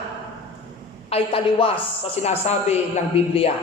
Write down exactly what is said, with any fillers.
ay taliwas sa sinasabi ng Biblia.